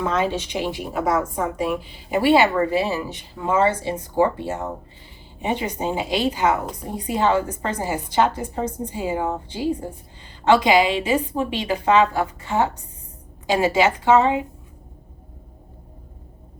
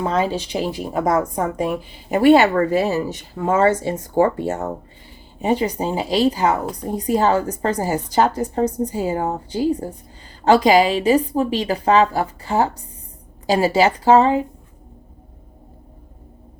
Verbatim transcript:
mind is changing about something. And we have revenge, Mars and Scorpio. Interesting, the eighth house. And you see how this person has chopped this person's head off. Jesus. Okay, this would be the Five of Cups and the Death card.